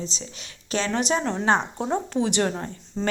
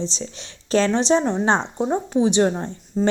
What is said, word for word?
হয়েছে। কেন জানো? না, কোনো পুজো নয়,